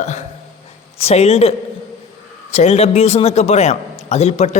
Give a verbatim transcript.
Child child abuse എന്നൊക്കെ പറയാം. അതിൽപ്പെട്ട